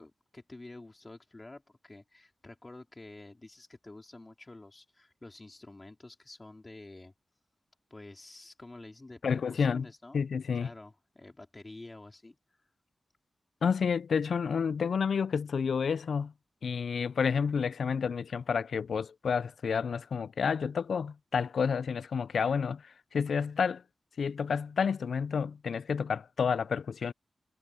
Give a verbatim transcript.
que te hubiera gustado explorar? Porque recuerdo que dices que te gustan mucho los, los instrumentos que son de, pues, ¿cómo le dicen? De Percusión. percusiones, ¿no? Sí, sí, sí. Claro, eh, batería o así. No, sí, de hecho, un- un- tengo un amigo que estudió eso y, por ejemplo, el examen de admisión para que vos puedas estudiar no es como que, ah, yo toco tal cosa, sino es como que, ah, bueno, si estudias tal, si tocas tal instrumento, tienes que tocar toda la percusión.